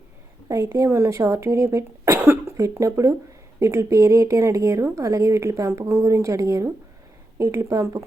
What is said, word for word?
అయితే మనం short video పెట్ పెట్టినప్పుడు వీటి పేరు ఏంటి అని అడిగారు. అలాగే వీటి పెంపకం గురించి అడిగారు. వీటి పెంపకం